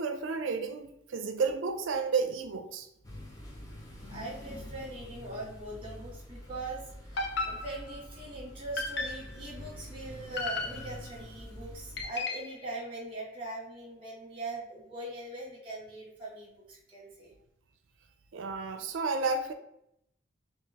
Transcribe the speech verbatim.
Prefer reading physical books and uh, e-books? I prefer reading all both the books because when we feel interest to read ebooks, we'll, uh, we can study ebooks at any time when we are traveling, when we are going anywhere, we can read from ebooks, we can say. Yeah, so I like